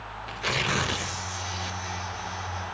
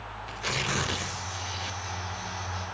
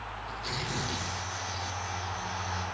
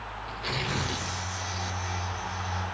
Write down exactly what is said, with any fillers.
(no speech)